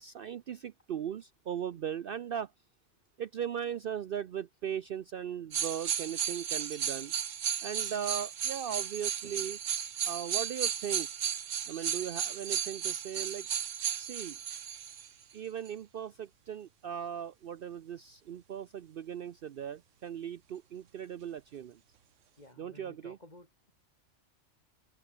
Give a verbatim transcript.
scientific tools overbuilt, and uh, it reminds us that with patience and work, anything can be done. And uh, yeah, obviously, uh, what do you think? I mean, do you have anything to say? Like, see, even imperfect and uh, whatever this imperfect beginnings are there can lead to incredible achievements. Yeah, Don't you when we agree? talk about